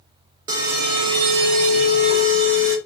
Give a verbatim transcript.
(no speech)